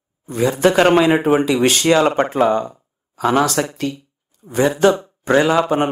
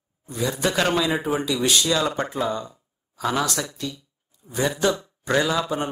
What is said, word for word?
వ్యర్థకరమైనటువంటి విషయాల పట్ల అనాసక్తి, వ్యర్థ ప్రలాపనలు